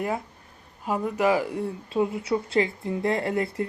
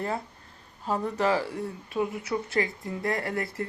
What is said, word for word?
Ya halı da tozu çok çektiğinde elektrik